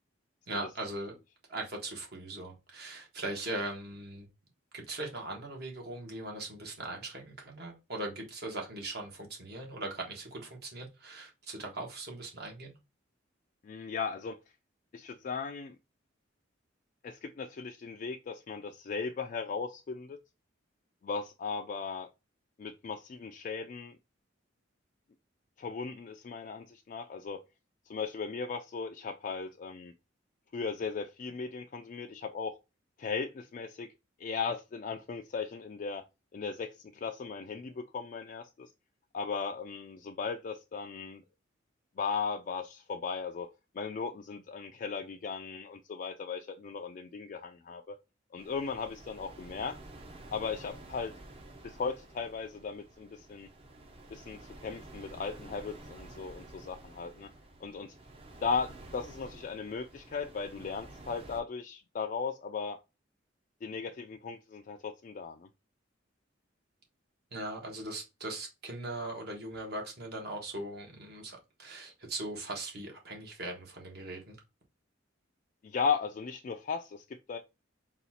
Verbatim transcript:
Ja, also einfach zu früh so. Vielleicht, ähm gibt's vielleicht noch andere Wege rum, wie man das so 'n bisschen einschränken könnte? Oder gibt's da Sachen, die schon funktionieren oder grad nicht so gut funktionieren? Willst du darauf so 'n bisschen eingehen? Hm, ja, also, ich würde sagen es gibt natürlich den Weg, dass man das selber herausfindet, was aber mit massiven Schäden verbunden ist meiner Ansicht nach. Also, zum Beispiel bei mir war's so, ich habe halt, ähm, früher sehr, sehr viel Medien konsumiert. Ich habe auch verhältnismäßig erst in Anführungszeichen in der in der sechsten Klasse mein Handy bekommen, mein erstes. Aber, ähm, sobald das dann war, war's vorbei. Also, meine Noten sind an 'n Keller gegangen und so weiter, weil ich halt nur noch an dem Ding gehangen habe. Und irgendwann habe ich's dann auch gemerkt, aber ich habe halt bis heute teilweise damit so 'n bisschen bisschen zu kämpfen mit alten Habits und so und so Sachen halt, ne? Und und da das ist natürlich eine Möglichkeit, weil du lernst halt dadurch daraus, aber die negativen Punkte sind halt trotzdem da, ne? Ja, also, dass dass Kinder oder junge Erwachsene dann auch so, hm, sa jetzt so fast wie abhängig werden von den Geräten. Ja, also, nicht nur fast, es gibt da